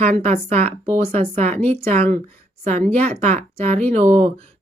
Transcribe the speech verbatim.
ทันตัสสะโปสัสสะนิจังสัญญตะจาริโน